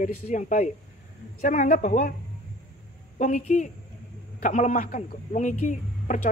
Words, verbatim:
dari sisi yang baik. Saya menganggap bahwa wong iki gak melemahkan kok. Wong iki percaya